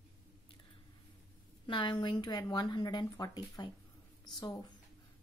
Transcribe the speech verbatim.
Now I'm going to add one hundred forty-five. So